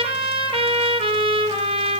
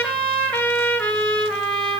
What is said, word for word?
(no speech)